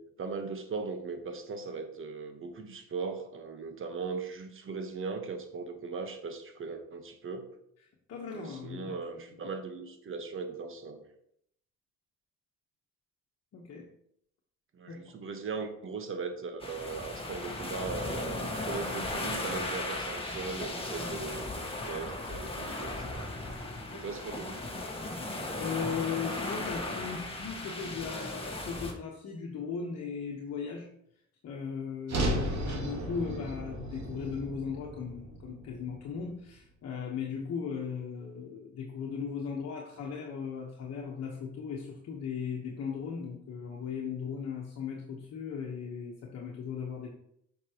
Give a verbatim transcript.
Pas mal de sport, donc mes passe-temps, ça va être euh, beaucoup du sport, euh, notamment du jiu-jitsu brésilien, qui est un sport de combat, je sais pas si tu connais un petit peu. Pas Et vraiment, sinon, non. euh, je fais pas mal de musculation et de danse. euh. Ok. Le jiu-jitsu brésilien, en gros, ça va être euh, un sport de combat euh, très réfléchi, ça va jouer à personne au sol, et t'essayes de, de te mettre, de te défendre, et cetera. Et toi, c'est comment? Euh, moi, je suis plus côté de la photographie, du drone et du voyage. Euh, J'aime beaucoup euh, bah, découvrir de nouveaux endroits comme, comme quasiment tout le monde. Euh, mais du coup, euh, découvrir de nouveaux endroits à travers, euh, à travers de la photo et surtout des, des plans drone. Donc, euh, envoyer mon drone à cent mètres au-dessus euh, et ça permet toujours d'avoir des